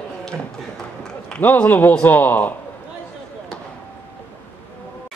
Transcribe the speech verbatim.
なんだその暴走。